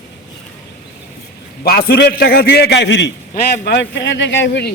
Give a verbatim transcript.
বাছুরের টাকা দিয়ে গাই ফ্রি। হ্যাঁ, বাছুরের টাকা দিয়ে গাই ফ্রি।